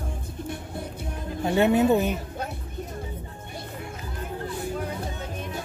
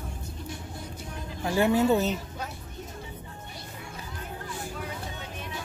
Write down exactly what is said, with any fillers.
Ali é amendoim.